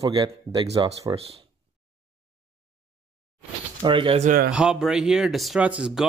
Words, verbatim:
forget the exhaust first. Alright guys, uh, hub right here, the struts is gone.